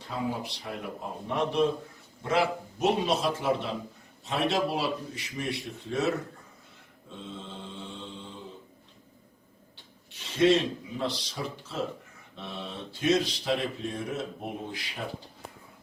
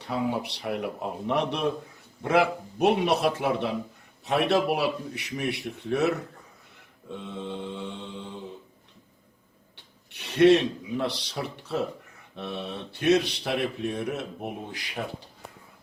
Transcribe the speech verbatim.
tanlap saylap alınadi. Biroq bu noxatlardan payda bo'lgan ishmeyishliklar e, keng sirtqi e, ters taraflari bo'lishi shart.